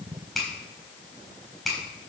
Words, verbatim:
(no speech)